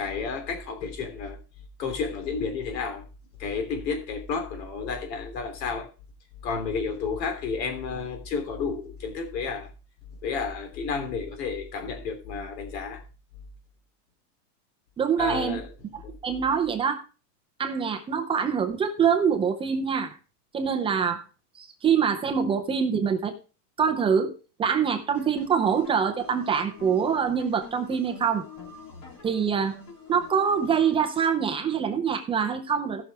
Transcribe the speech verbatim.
cái cách họ kể chuyện, uh, câu chuyện nó diễn biến như thế nào, cái tình tiết, cái plot của nó ra thế nào, ra làm sao ấy. Còn về cái yếu tố khác thì em uh, chưa có đủ kiến thức với cả với cả kỹ năng để có thể cảm nhận được mà đánh giá. Đúng đó. À, em em nói vậy đó, âm nhạc nó có ảnh hưởng rất lớn một bộ phim nha. Cho nên là khi mà xem một bộ phim thì mình phải coi thử là âm nhạc trong phim có hỗ trợ cho tâm trạng của nhân vật trong phim hay không, thì nó có gây ra sao nhãng hay là nó nhạt nhòa hay không, rồi